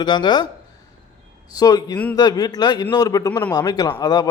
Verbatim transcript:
இருக்காங்க. ஸோ இந்த வீட்டில் இன்னொரு பெட்ரூமை நம்ம அமைக்கலாம். அதாவது